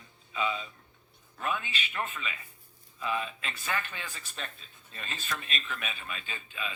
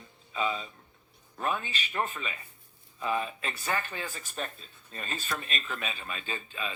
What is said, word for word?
uh, Ronnie Stoffele, uh, exactly as expected. You know, he's from Incrementum. I did uh,